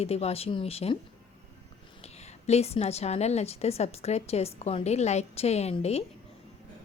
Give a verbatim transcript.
ఇది washing machine. Please నా channel నచ్చితే సబ్స్క్రైబ్ చేసుకోండి, లైక్ చేయండి.